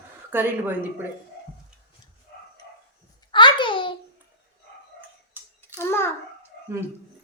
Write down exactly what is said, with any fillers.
Current పోయింది ఇప్పుడే. అమ్మా